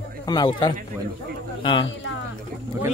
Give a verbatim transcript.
No me va a gustar. Bueno. Ah.